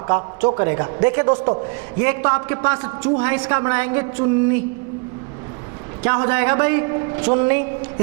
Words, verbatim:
का जो करेगा। देखिए दोस्तों, ये एक तो आपके पास चू है, इसका बनाएंगे चुन्नी, क्या हो जाएगा भाई, चुन्नी।